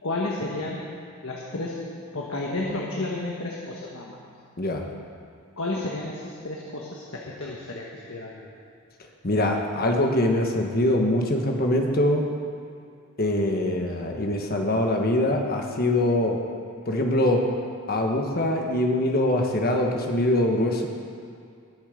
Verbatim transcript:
¿cuáles serían las tres? Porque ahí dentro de mochila vienen tres cosas nada más. Ya. ¿Cuáles serían esas tres cosas que a ti te gustaría que estuvieran ahí? Mira, algo que me ha servido mucho en campamento eh, y me ha salvado la vida ha sido, por ejemplo, aguja y un hilo acerado, que es un hilo grueso.